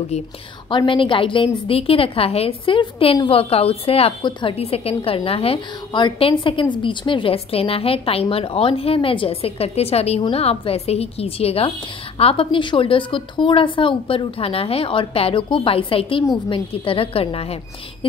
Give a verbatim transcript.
होगी। और मैंने गाइडलाइंस दे के रखा है सिर्फ टेन वर्कआउट्स है, आपको थर्टी सेकेंड करना है और टेन सेकेंड्स बीच में रेस्ट लेना है। टाइमर ऑन है, मैं जैसे करते जा रही हूँ ना आप वैसे ही कीजिएगा। आप अपने शोल्डर्स को थोड़ा सा ऊपर उठाना है और पैरों को बाइसाइकिल मूवमेंट की तरह करना है।